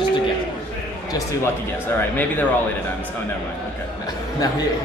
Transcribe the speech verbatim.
Just a guess. Just two lucky guesses. All right, maybe they're all eight of diamonds. Oh, never mind. Okay. Now, now here.